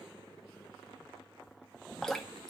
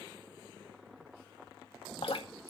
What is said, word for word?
(no speech)